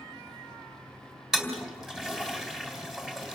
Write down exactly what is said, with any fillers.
(no speech)